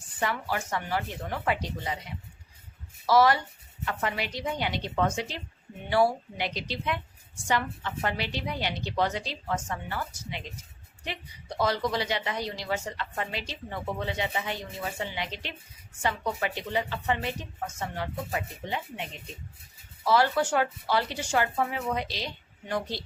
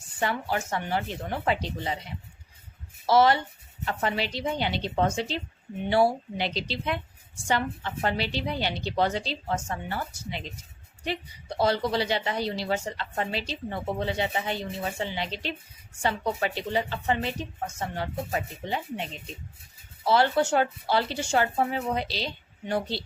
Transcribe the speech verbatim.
सम और some not ये दोनों पर्टिकुलर हैं। ऑल अफर्मेटिव है यानी कि पॉजिटिव, नो नेगेटिव है, सम अफर्मेटिव है यानी कि पॉजिटिव और सम नॉट नेगेटिव। ठीक, तो ऑल को बोला जाता है यूनिवर्सल अफर्मेटिव, नो को बोला जाता है यूनिवर्सल नेगेटिव, सम को पर्टिकुलर अफर्मेटिव और सम नॉट को पर्टिकुलर नेगेटिव। ऑल को शॉर्ट ऑल की जो शॉर्ट फॉर्म है वो है ए, नो की